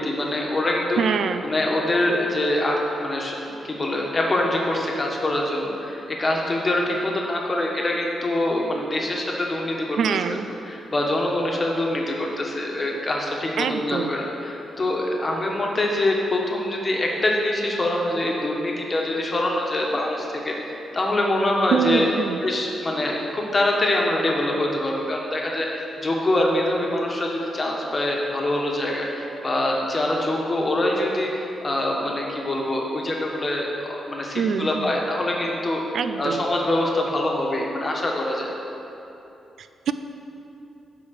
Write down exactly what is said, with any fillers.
মানে ওরা কিন্তু মানে ওদের যে মানে কি বলে অ্যাপয়েন্ট যে করছে কাজ করার জন্য, এই কাজ যদি ওরা ঠিক মতো না করে এটা কিন্তু মানে দেশের সাথে দুর্নীতি করতেছে বা জনগণের সাথে দুর্নীতি করতেছে, কাজটা ঠিক মতো করবে না। তো আমি মতে যে প্রথম যদি একটা জিনিসই সরানো যায়, দুর্নীতিটা যদি সরানো যায় বাংলাদেশ থেকে, তাহলে মনে হয় যে বেশ মানে খুব তাড়াতাড়ি আমরা ডেভেলপ হতে পারবো। কারণ দেখা যায় যোগ্য আর মেধাবী মানুষরা যদি চান্স পায় ভালো ভালো জায়গায়, বা যারা যোগ্য ওরাই যদি মানে কি বলবো ওই জায়গাগুলো মানে সিটগুলো পায়, তাহলে কিন্তু সমাজ ব্যবস্থা ভালো হবে মানে আশা করা যায়।